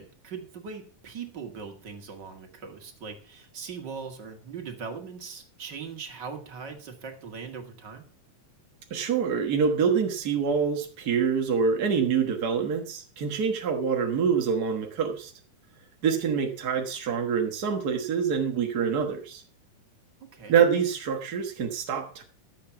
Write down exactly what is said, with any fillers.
Could the way people build things along the coast, like seawalls or new developments, change how tides affect the land over time? Sure, you know, building seawalls, piers, or any new developments can change how water moves along the coast. This can make tides stronger in some places and weaker in others. Okay. Now, these structures can stop